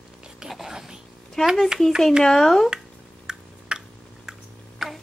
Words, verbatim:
Look at mommy. Travis, can you say no?